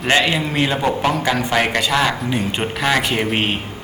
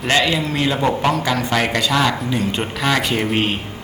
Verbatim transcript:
และยังมีระบบป้องกันไฟกระชาก หนึ่งจุดห้า เค วี